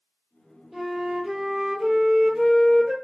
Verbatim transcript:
(no speech)